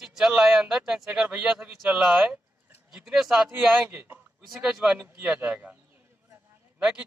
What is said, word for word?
चल रहा है अंदर, चंद्रशेखर भैया से भी चल रहा है, जितने साथी आएंगे उसी का ज्वाइनिंग किया जाएगा, न कि